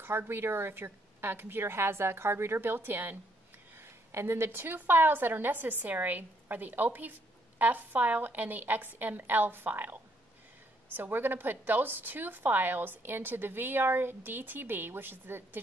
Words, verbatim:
card reader or if your uh, computer has a card reader built in. And then the two files that are necessary are the O P F file and the X M L file. So we're going to put those two files into the V R D T B, which is the